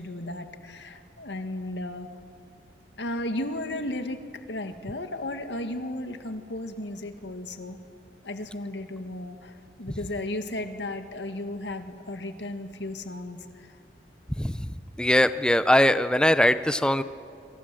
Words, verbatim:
do that. And uh, uh, you are a lyric writer, or uh, you will compose music also? I just wanted to know, because uh, you said that uh, you have uh, written few songs. Yeah, yeah. I when I write the song,